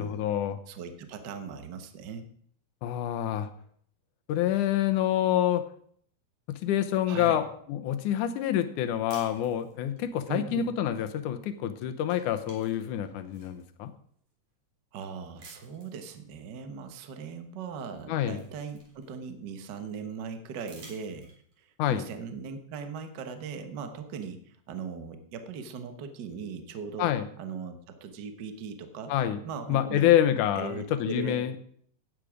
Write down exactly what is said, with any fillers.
なるほど。そういったパターンもありますね。ああ、それのモチベーションはい。がもう落ち始めるっていうのは、もう、え、結構最近のこうんうん。となんですか？それとも結構ずっと前からそういう風な感じなんですか？ああ、そうですね。まあ、それはだいはい、たいほんとにに、さんねんまえくらいで、はい、にせんねんくらい前からで、まあ、特にあの、やっぱりその時にちょうどはい、あの、チャット ジーピーティー とか、はい。まあ、ほんま、とに、エルエルエム ええ、がちょっと有 エルエム 名